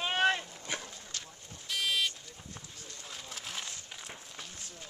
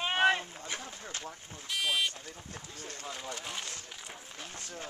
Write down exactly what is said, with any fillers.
I don't know if you're a black mode of course. They don't get really a lot of these. These, uh...